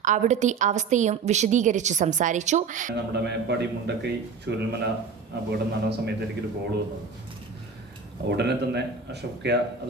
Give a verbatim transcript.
അവിടുത്തെ അവസ്ഥയും വിശദീകരിച്ച് സംസാരിച്ചു. നമ്മുടെ മേപ്പാടി മുണ്ടക്കൈ ചൂരൽമല അപകടം നടന്ന സമയത്ത് എനിക്കൊരു കോൾ വന്നു. ഉടനെ തന്നെ അശോക്യ